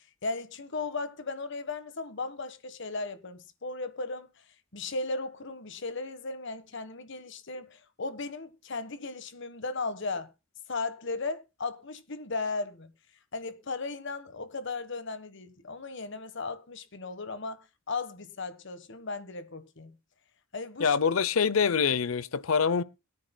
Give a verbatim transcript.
Yani çünkü o vakti ben oraya vermesem bambaşka şeyler yaparım. Spor yaparım, bir şeyler okurum, bir şeyler izlerim. Yani kendimi geliştiririm. O benim kendi gelişimimden alacağı saatlere altmış bin değer mi? Hani para inan o kadar da önemli değil. Onun yerine mesela altmış bin olur ama az bir saat çalışırım ben direkt okeyim. Hani bu Ya burada şey devreye giriyor, işte paramın